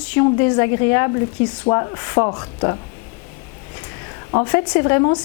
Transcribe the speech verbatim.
désagréable qui soit forte. En fait, c'est vraiment